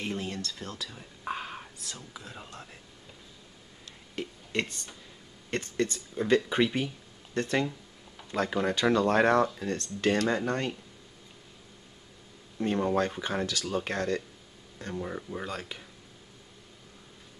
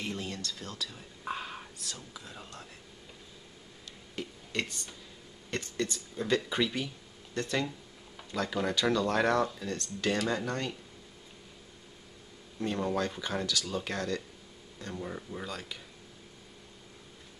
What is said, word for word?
Aliens feel to it. Ah, it's so good. I love it. it it's it's it's a bit creepy, this thing. Like when I turn the light out and it's dim at night, me and my wife would kind of just look at it and we're we're like,